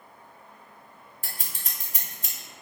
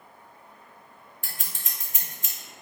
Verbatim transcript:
(no speech)